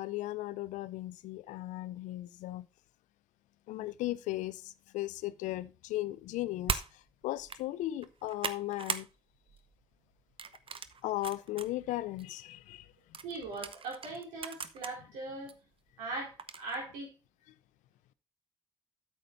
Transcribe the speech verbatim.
Leonardo da Vinci and his uh, multi-face faceted gen- genius was truly a man of many talents. He was a painter, sculptor, art, arti-